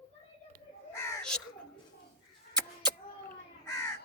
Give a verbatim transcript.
Şşt.